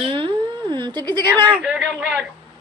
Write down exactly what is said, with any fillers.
Hmm, sige, sige na.